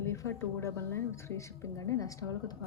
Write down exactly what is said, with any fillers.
Three five two double nine free shipping అండి. Next వాళ్ళకి